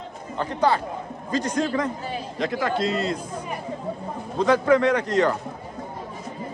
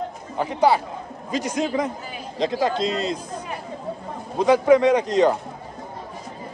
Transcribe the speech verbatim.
Aqui tá vinte e cinco, né? E aqui tá quinze. Vou dar de primeiro aqui, ó.